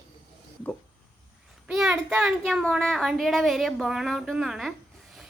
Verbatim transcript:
Go. ഇപ്പം ഞാൻ അടുത്ത കാണിക്കാൻ പോണ വണ്ടിയുടെ പേര് ബേൺ ഔട്ട് എന്നാണ്.